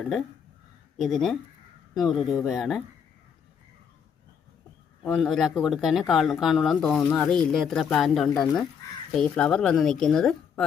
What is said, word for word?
ഉണ്ട്. ഇതിന് നൂറ് രൂപയാണ്. ഒന്ന് ഒരാൾക്ക് കൊടുക്കാനേ കാണുള്ളൂ എന്ന് തോന്നുന്നു, അറിയില്ല എത്ര പ്ലാന്റ് ഉണ്ടെന്ന്. അപ്പോൾ ഈ ഫ്ലവർ വന്ന് നിൽക്കുന്നത്